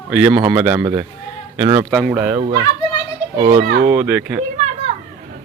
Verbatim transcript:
ये मोहम्मद अहमद है, इन्होंने पतंग उड़ाया हुआ है। और वो देखें